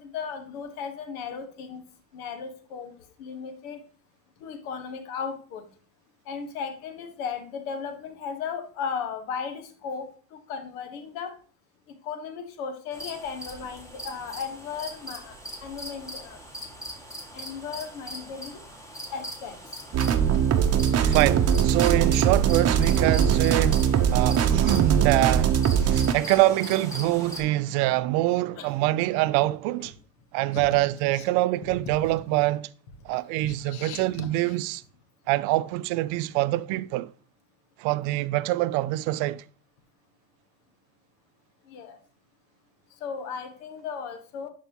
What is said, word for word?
The growth has a narrow things, narrow scopes, limited to economic output. And second is that the development has a uh, wide scope to converting the economic, socially, and environment, uh, environment, environment, uh, environmentally aspects. Fine. So, in short words, we can say uh, the economical growth is uh, more uh, money and output, and whereas the economical development uh, is uh, better lives and opportunities for the people for the betterment of the society. Yes. So I think the also